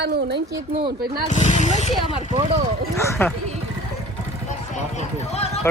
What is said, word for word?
નું અંકિત નું નાગુ નથી અમાર ઘોડો